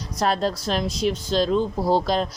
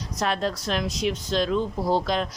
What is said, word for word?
साधक स्वयं शिव स्वरूप होकर